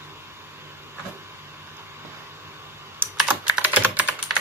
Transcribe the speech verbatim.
(no speech)